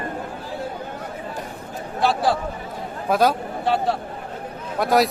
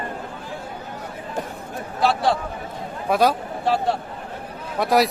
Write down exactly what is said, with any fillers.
কত কত